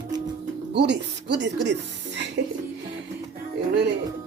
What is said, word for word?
goodies, goodies, goodies. Really